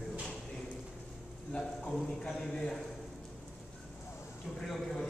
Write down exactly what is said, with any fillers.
eh, la, comunicar la idea. Yo creo que